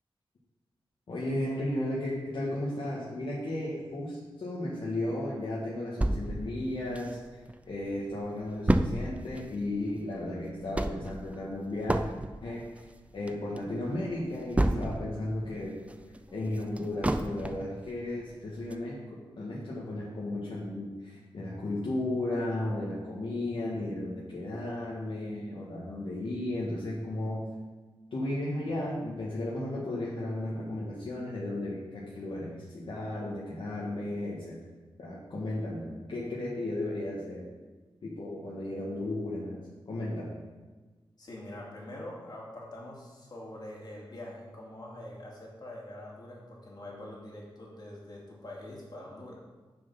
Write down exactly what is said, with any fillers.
Oye, Henry, hola, ¿qué, qué tal? ¿Cómo estás? Mira que justo me salió, ya tengo las suficientes millas, eh, estaba ahorrando lo suficiente y la verdad que estaba pensando en darme un viaje eh, por Latinoamérica y estaba pensando que en Honduras, pero la verdad es que, si te soy honesto, honesto, no conozco mucho ni de la cultura, o de la comida, ni de dónde quedarme, o a dónde ir, entonces como tú vives allá y pensé que a lo mejor me podrías dar algunas recomendaciones de dónde, a qué lugares visitar, dónde quedarme, etcétera. Ah, coméntame, ¿qué crees que yo debería hacer? Tipo, cuando llegue a Honduras, coméntame. Sí, mira, primero apartamos sobre el viaje, cómo vas a lleg- hacer para llegar a Honduras, porque no hay vuelos directos desde tu país para Honduras.